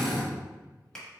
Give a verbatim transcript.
(no speech)